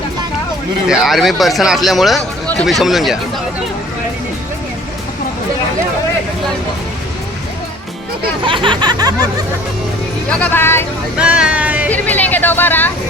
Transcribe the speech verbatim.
ते army person असल्यामुळं तुम्ही समजून घ्या. बाय बाय, फिर मिलेंगे दोबारा.